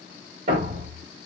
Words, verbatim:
(no speech)